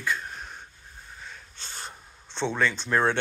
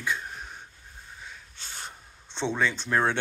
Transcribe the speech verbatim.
full length mirror